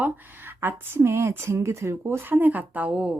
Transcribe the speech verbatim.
아침에 쟁기 들고 산에 갔다 오.